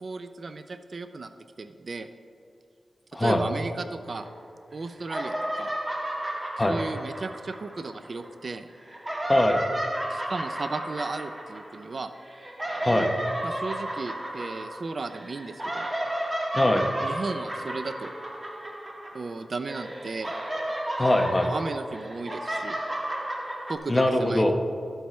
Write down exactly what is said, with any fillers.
法律がめちゃくちゃ良くなってきてるんで、例えばアメリカとかオーストラリアとか、そういうめちゃくちゃ国土が広くて、はい、しかも砂漠があるっていう国は、はいまあ、正直、えー、ソーラーでもいいんですけど、はい、日本はそれだとダメなので、はいはい、雨の日も多いですし、国土が狭い。